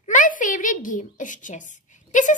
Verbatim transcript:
My favorite game is chess. This is